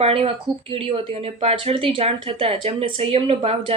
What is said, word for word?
પાણીમાં ખૂબ કીડીઓ હતી અને પાછળથી જાણ થતાં જ એમને સંયમનો ભાવ